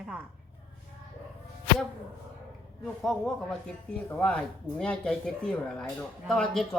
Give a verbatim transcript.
ค่ะเจ้าลูกพ่อหัวกับว่าเจ็ดปีกับว่าแม่ใจเจ็ดปีหลายเนาะแต่ว่าเจ็ด